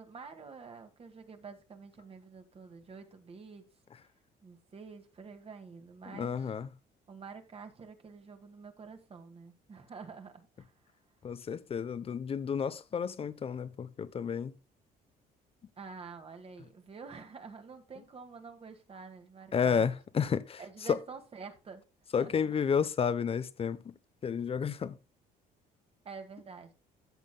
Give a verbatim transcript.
Mario é o que eu joguei basicamente a minha vida toda, de oito bits, dezesseis, por aí vai indo. Mas Aham, o Mario Kart era aquele jogo no meu coração, né? com certeza. Do, de- do nosso coração, então, né? Porque eu também. Ah, olha aí, viu? Não tem como não gostar, né, de Mario Kart. É. É a Só, diversão certa. só quem viveu sabe, né? Esse tempo que ele jogava. É verdade.